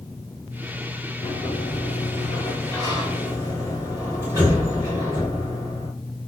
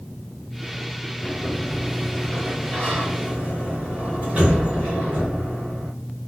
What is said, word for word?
(no speech)